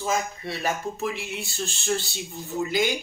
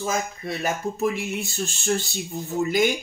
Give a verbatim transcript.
soit que la Popolilis, ce si vous voulez,